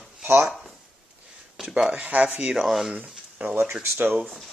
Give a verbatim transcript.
pot to about half heat on an electric stove.